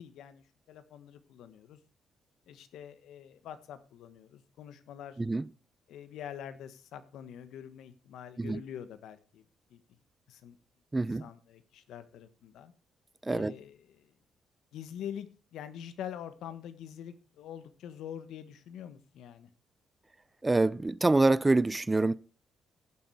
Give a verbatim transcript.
değil. Yani şu telefonları kullanıyoruz. İşte e, WhatsApp kullanıyoruz. Konuşmalar Hı hı. e, bir yerlerde saklanıyor. Görülme ihtimali Hı hı. görülüyor da belki bir, bir kısım Hı hı. insan ve kişiler tarafından. Evet. E, gizlilik yani dijital ortamda gizlilik oldukça zor diye düşünüyor musun yani? Eee, tam olarak öyle düşünüyorum.